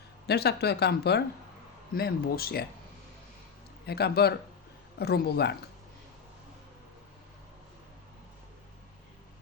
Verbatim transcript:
Nërsa këtu e kam bërë me mbusje. E kam bërë rumbullak.